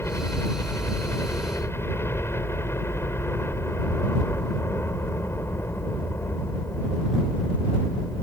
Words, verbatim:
(no speech)